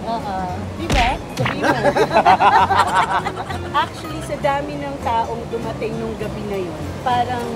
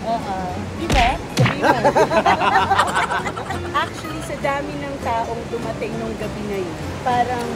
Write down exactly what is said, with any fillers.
Oo. Diba? Gabi mo. Actually, sa dami ng taong dumating nung gabi na yun, parang